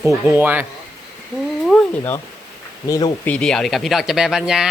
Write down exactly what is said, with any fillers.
ผูกงัวโอ้ยเนาะมีลูกปีเดียวนี่กับพี่ดอกจะแม่บรรยา